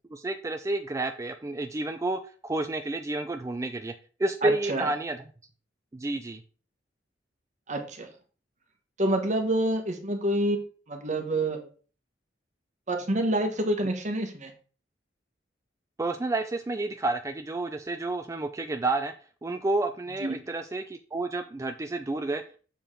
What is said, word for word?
उसे एक तरह से एक ग्रह पे अपने जीवन को खोजने के लिए, जीवन को ढूँढने के लिए। इस पे ये अच्छा। कहानी आधारित जी, जी। अच्छा, तो मतलब इसमें कोई मतलब पर्सनल लाइफ़ से कोई कनेक्शन है इसमें? पर्सनल लाइफ़ से इसमें ये दिखा रखा है कि जो जैसे जो उसमें मुख्य किरदार हैं, उनको अपने जी। एक तरह से कि वो जब धरती से दूर गए